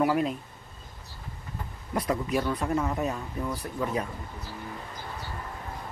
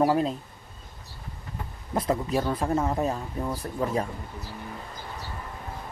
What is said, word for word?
kami na eh. Basta gobyerno sa akin nakakataya yung gwardiya.